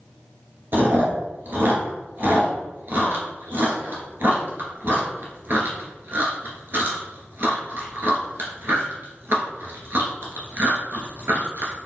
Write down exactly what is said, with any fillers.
(no speech)